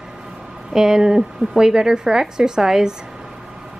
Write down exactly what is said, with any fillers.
and way better for exercise.